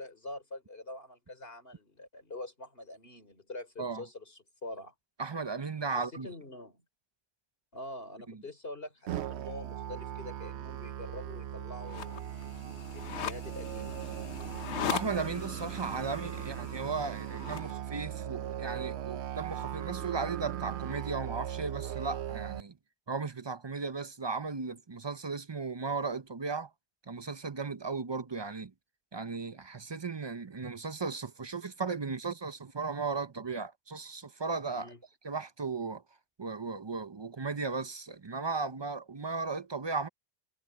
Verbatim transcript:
ظهر فجأة كده وعمل كذا عمل، اللي هو اسمه احمد امين اللي طلع في اه مسلسل الصفارة. احمد امين ده حسيت عالمي. انه اه انا كنت لسه اقول لك، حسيت ان هو مختلف كده، كأنهم بيجربوا يطلعوا الفيديوهات القديمة. احمد امين ده الصراحه عالمي، يعني هو دمه خفيف و- يعني دمه خفيف، الناس تقول عليه ده بتاع كوميديا وما اعرفش ايه، بس لا يعني هو مش بتاع كوميديا بس، ده عمل في مسلسل اسمه ما وراء الطبيعه، كان مسلسل جامد قوي برضو يعني. يعني حسيت ان ان مسلسل الصفارة، شوف الفرق بين مسلسل الصفارة وما وراء الطبيعه. مسلسل الصفارة ده مم. ضحك بحت و... و... و... و... وكوميديا بس، انما ما ما وراء الطبيعه